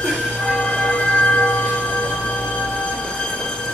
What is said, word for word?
(no speech)